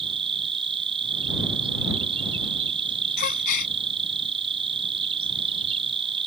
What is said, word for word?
(no speech)